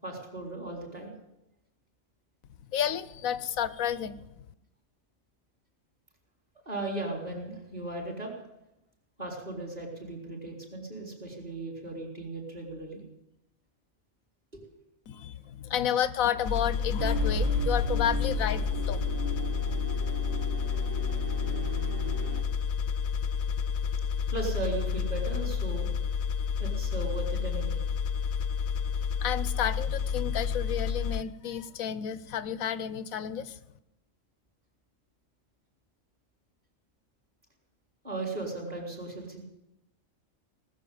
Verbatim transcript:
fast food all the time. Really? That's surprising. Uh, yeah, when you add it up, fast food is actually pretty expensive, especially if you're eating it regularly. I never thought about it that way. You are probably right, though. Plus, uh, you feel better, so it's uh, worth it anyway. I am starting to think I should really make these changes. Have you had any challenges? Uh, sure, sometimes social si-